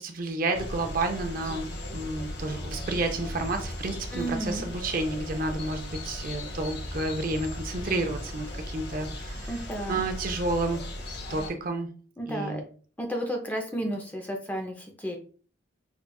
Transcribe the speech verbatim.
влияет глобально на, м, тоже восприятие информации, в принципе, на процесс Мгм. обучения, где надо, может быть, э, долгое время концентрироваться над каким-то, Да. а, тяжелым топиком. Да, И это вот как раз минусы социальных сетей.